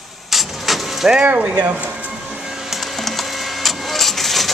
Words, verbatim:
There we go.